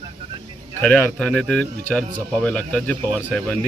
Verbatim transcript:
खऱ्या अर्थाने ते विचार जपावे लागतात जे पवारसाहेबांनी